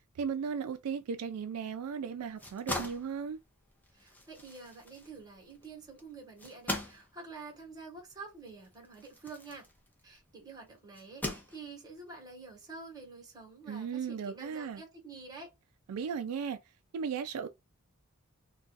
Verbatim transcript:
thì mình nên là ưu tiên kiểu trải nghiệm nào á để mà học hỏi được nhiều hơn. Vậy thì uh, bạn nên thử là ưu tiên sống cùng người bản địa này, hoặc là tham gia workshop về uh, văn hóa địa phương nha. Những cái hoạt động này ấy, thì sẽ giúp bạn là hiểu sâu về lối sống và ừ, phát triển kỹ năng giao tiếp thích nghi đấy. Mình biết rồi nha. Nhưng mà giả sử